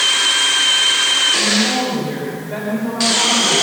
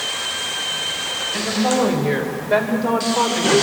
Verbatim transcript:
Here, badminton